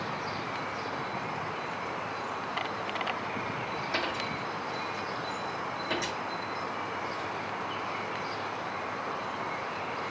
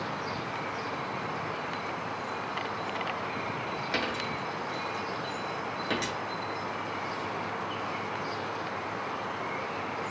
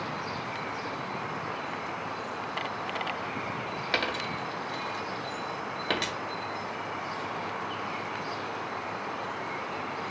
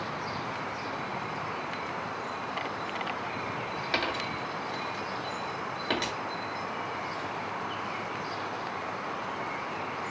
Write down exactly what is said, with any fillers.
(no speech)